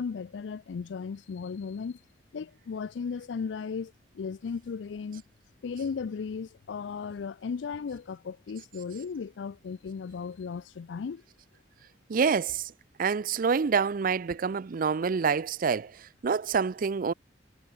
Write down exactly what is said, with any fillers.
better at enjoying small moments like watching the sunrise, listening to rain, feeling the breeze, or uh, enjoying a cup of tea slowly without thinking about lost time. Yes, and slowing down might become a normal lifestyle, not something